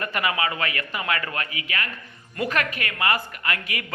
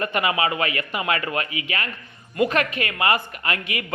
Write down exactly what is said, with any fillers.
ಕಳ್ಳತನ ಮಾಡುವ ಯತ್ನ ಮಾಡಿರುವ ಈ ಗ್ಯಾಂಗ್ ಮುಖಕ್ಕೆ ಮಾಸ್ಕ್, ಅಂಗಿ